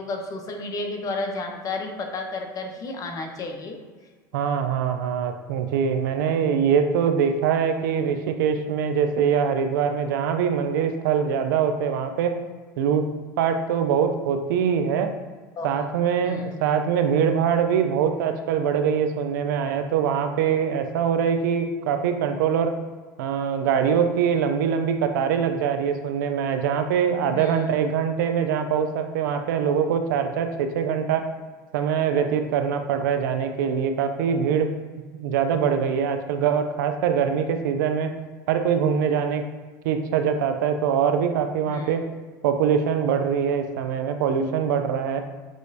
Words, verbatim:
अब social media के द्वारा जानकारी पता कर कर ही आना चाहिए। हाँ, हाँ, हाँ। जी, मैंने ये तो देखा है कि ऋषिकेश में जैसे या हरिद्वार में जहाँ भी मंदिर स्थल ज़्यादा होते हैं वहाँ पे लूट-पाट तो बहुत होती ही है। साथ बहुत। में हुँ। साथ में भीड़-भाड़ भी बहुत आजकल बढ़ गई है सुनने में आया, तो वहाँ पे ऐसा हो रहा है कि काफ़ी कंट्रोल और अ, गाड़ियों की लंबी-लंबी कतारें लग जा रही है सुनने में आया। जहाँ पे आधा घंटा, एक हुँ। घंटे में जहाँ पहुँच सकते हैं, वहाँ पे लोगों को चार चार, छह छह घंटा समय व्यतीत करना पड़ रहा है जाने के लिए। काफ़ी भीड़ ज़्यादा बढ़ गई है आजकल ग खासकर गर्मी के सीज़न में हर कोई घूमने जाने की इच्छा जताता है, तो और भी काफ़ी वहाँ पे हुँ। पॉपुलेशन बढ़ रही है इस समय में, पॉल्यूशन बढ़ रहा है।